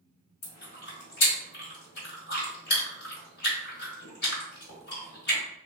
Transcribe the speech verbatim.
(no speech)